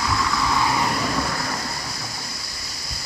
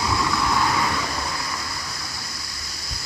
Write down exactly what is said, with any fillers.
(no speech)